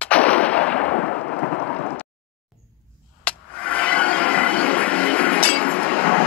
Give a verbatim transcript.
(no speech)